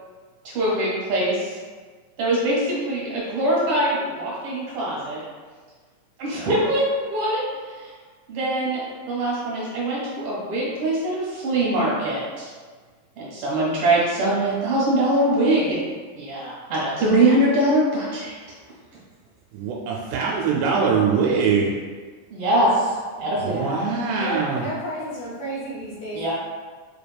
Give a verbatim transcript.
to a big place that was basically a glorified walk-in closet. I'm like, what? Then the last one is I went to a wig place at a flea market. And someone tried to sell me a one thousand dollar wig. Yeah, on a three hundred dollar budget. What, a one thousand dollar wig? Yes, at a flea market. Wow. Their prices are crazy these days. Yeah.